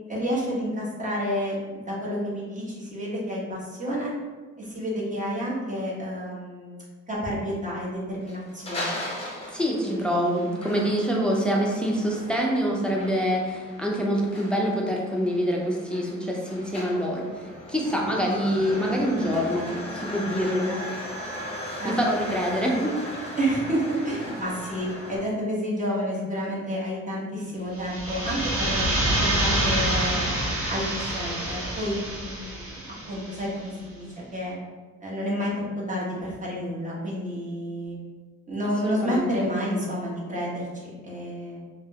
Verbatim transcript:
riesci ad incastrare da quello che mi dici, si vede che hai passione e si vede che hai anche, uhm, caparbietà e determinazione. Sì, ci provo. Come ti dicevo, se avessi il sostegno sarebbe anche molto più bello poter condividere questi successi insieme a loro. Chissà, magari, magari un giorno, si può dire. Mi farò ricredere. Ma sì, hai detto che sei giovane, sicuramente hai tantissimo tempo, anche per tante altre scelte. Poi, appunto, sai come si dice, che eh, non è mai troppo tardi per fare nulla, quindi non non Assolutamente. smettere mai, insomma, di crederci e